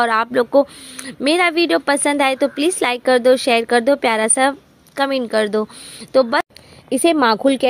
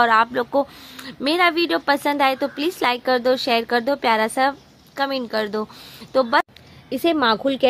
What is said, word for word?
और आप लोग को मेरा वीडियो पसंद आए तो प्लीज़ लाइक कर दो, शेयर कर दो, प्यारा सा कमेंट कर दो। तो बस इसे माखुल